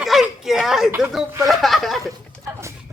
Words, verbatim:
Kaya, dudog pala.